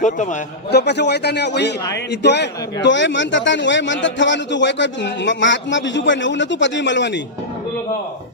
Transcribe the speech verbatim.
તો પછી હોય તને તોય તોય મન થતા હોય મન થવાનું તું હોય કોઈ મહાત્મા બીજું કોઈ નવું નતું પદવી મળવાની.